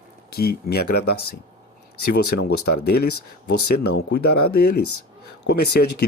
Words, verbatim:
que me agradassem. Se você não gostar deles, você não cuidará deles. Comecei a adquirir